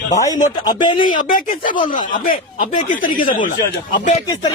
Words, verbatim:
भाई मोटे अबे नहीं, अबे किससे बोल रहा है? अबे अबे किस तरीके से बोल रहा है? अबे किस तरीके